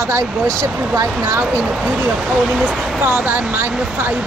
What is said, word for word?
Father, I worship you right now in the beauty of holiness. Father, I magnify you